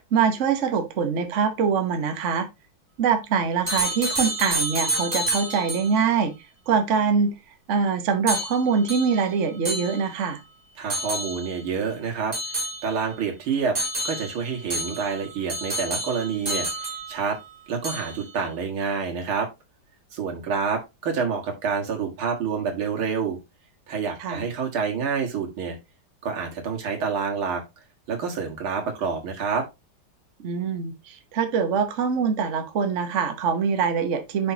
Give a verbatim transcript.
มาช่วยสรุปผลในภาพรวมอะนะคะแบบไหนล่ะคะที่คนอ่านเนี่ยเขาจะเข้าใจได้ง่ายกว่าการเอ่อสำหรับข้อมูลที่มีรายละเอียดเยอะๆนะคะถ้าข้อมูลเนี่ยเยอะนะครับตารางเปรียบเทียบก็จะช่วยให้เห็นรายละเอียดในแต่ละกรณีเนี่ยชัดแล้วก็หาจุดต่างได้ง่ายนะครับส่วนกราฟก็จะเหมาะกับการสรุปภาพรวมแบบเร็วๆถ้าอยากจะให้ค่ะเข้าใจง่ายสุดเนี่ยก็อาจจะต้องใช้ตารางหลักแล้วก็เสริมกราฟประกอบนะครับ อืมถ้าเกิดว่าข้อมูลแต่ละคนนะคะเขามีรายละเอียดที่ไม่